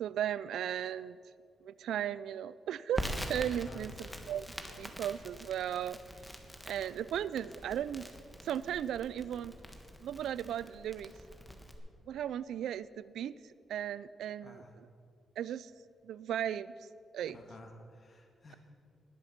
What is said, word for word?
to them, and with time, you know, turning it into meetups as well. And the point is, I don't. Sometimes I don't even know about about the lyrics. What I want to hear is the beat and and Uh, I just the vibes. Like uh,